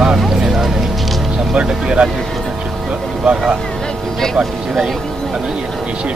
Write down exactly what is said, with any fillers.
अडचण येणार नाही. शंभर टक्के राज्य शोषण शुल्क विभाग हा तुमच्या पाठीशी राहील आणि एस टी